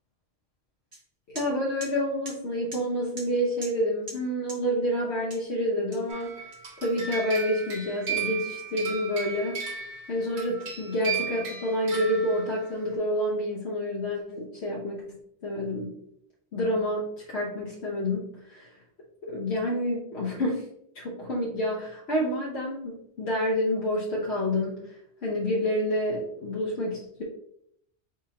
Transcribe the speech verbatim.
Ya ben öyle olmasın, ayıp olmasın diye şey dedim. Hmm, olabilir haberleşiriz dedim ama tabii ki haberleşmeyeceğiz. Geçiştirdim böyle. Hani sonuçta gerçek hayatta falan görüp ortak tanıdıkları olan bir insan, o yüzden şey yapmak istemedim. Drama çıkartmak istemedim. Yani çok komik ya. Hayır, madem derdin boşta kaldın. Hani birilerine buluşmak istiyorsun.